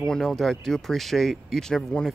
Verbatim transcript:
Everyone know that I do appreciate each and every one of